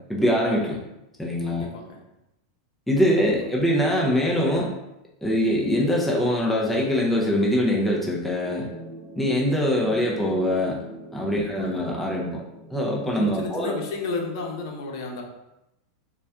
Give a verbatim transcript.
இப்படி ஆரம்பிக்கும். சரிங்களா? கண்டிப்பாங்க. இது எப்படின்னா, மேலும் எ எந்த ச உன்னோட சைக்கிள் எங்க வச்சிருக்க? மிதிவண்டி எங்க வச்சிருக்க? நீ எந்த வழியா போவ? அப்படின்னு ஆரம்பிப்போம். ஸோ அப்ப நம்ம சின்ன சின்ன விஷயங்கள்ல இருந்து தான் வந்து நம்மளுடைய அந்த